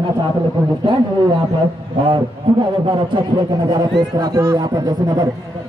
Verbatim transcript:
आप लोग यहाँ पर और अच्छा खेल का नजारा पेश कराते हुए यहाँ पर जैसे नंबर